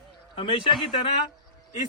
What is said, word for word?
हमेशा की तरह इस